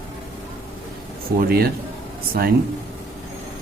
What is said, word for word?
Fourier sine